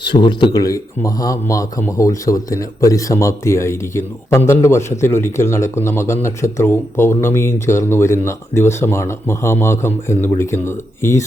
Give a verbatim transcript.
സുഹൃത്തുക്കളെ, മഹാമാഘ മഹോത്സവത്തിന് പരിസമാപ്തിയായിരിക്കുന്നു. പന്ത്രണ്ട് വർഷത്തിൽ ഒരിക്കൽ നടക്കുന്ന മകം നക്ഷത്രവും പൗർണമിയും ചേർന്നു വരുന്ന ദിവസമാണ് മഹാമാഘം എന്ന് വിളിക്കുന്നത്. ഈ